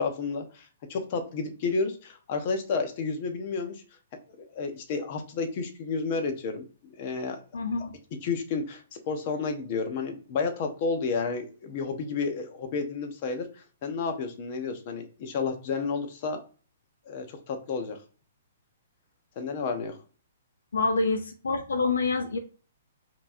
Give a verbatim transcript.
etrafımda. Ha, çok tatlı gidip geliyoruz. Arkadaş da işte yüzme bilmiyormuş. E, işte haftada iki üç gün yüzme öğretiyorum. E, Hı hı. iki üç gün spor salonuna gidiyorum. Hani baya tatlı oldu yani. Bir hobi gibi e, hobi edindim sayılır. Sen ne yapıyorsun? Ne diyorsun? Hani inşallah düzenli olursa e, çok tatlı olacak. Sende ne var ne yok? Vallahi spor salonuna yaz,